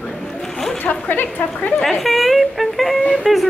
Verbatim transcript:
Oh, tough critic, tough critic. Okay, okay. There's